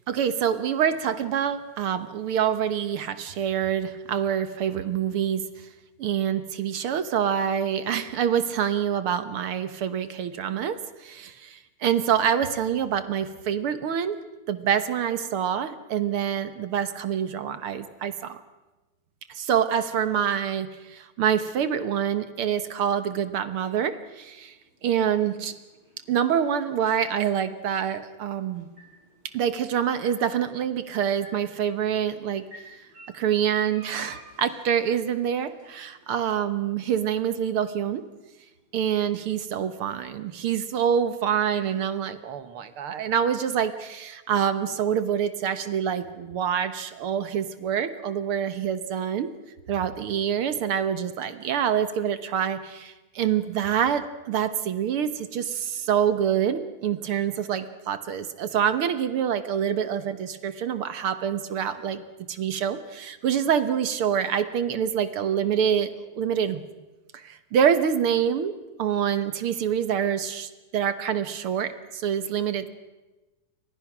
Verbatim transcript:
Okay, so we were talking about, um, we already had shared our favorite movies and T V shows. So I, I was telling you about my favorite K dramas. And so I was telling you about my favorite one, the best one I saw, and then the best comedy drama I, I saw. So as for my my favorite one, it is called The Good Bad Mother. And number one, why I like that um, that K drama is definitely because my favorite like a Korean actor is in there. Um, his name is Lee Do Hyun, and he's so fine. He's so fine, and I'm like, oh my god! And I was just like, um, so devoted to actually like watch all his work, all the work that he has done throughout the years, and I was just like, yeah, let's give it a try. And that that series is just so good in terms of like plot twists. So I'm gonna give you like a little bit of a description of what happens throughout like the T V show, which is like really short. I think it is like a limited limited. There is this name on T V series that are sh- that are kind of short, so it's limited